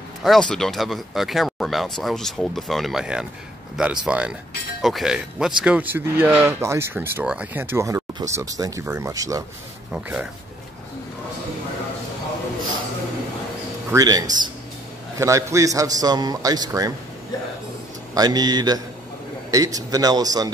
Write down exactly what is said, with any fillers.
I also don't have a, a camera mount, so I will just hold the phone in my hand. That is fine. Okay, let's go to the, uh, the ice cream store. I can't do one hundred push-ups. Thank you very much, though. Okay. Greetings. Can I please have some ice cream? I need eight vanilla sundaes.